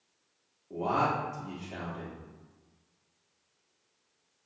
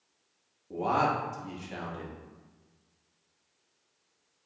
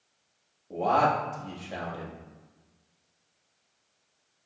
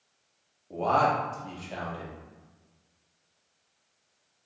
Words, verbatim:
"What?" he shouted.